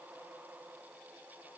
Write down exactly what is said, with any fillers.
(no speech)